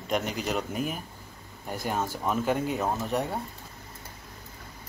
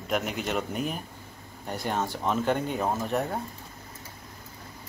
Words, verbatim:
डरने की ज़रूरत नहीं है। ऐसे यहाँ से ऑन करेंगे, ऑन हो जाएगा।